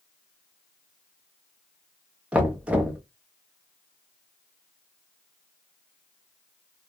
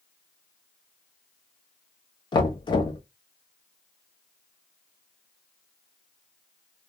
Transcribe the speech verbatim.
(no speech)